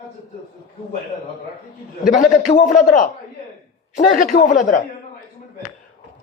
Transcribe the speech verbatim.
دابا حنا كنتلوو في الهضره. شنو هي كتلوو في الهضره؟